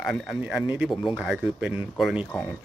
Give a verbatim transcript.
อันอันนี้อันนี้ที่ผมลงขายคือเป็นกรณีของ